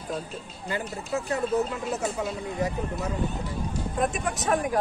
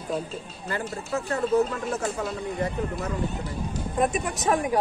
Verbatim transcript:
అంతే మేడం. ప్రతిపక్షాలు భోగి మంటల్లో కలపాలన్న మీ వ్యాఖ్యలు దుమారం వస్తున్నాయి. ప్రతిపక్షాలని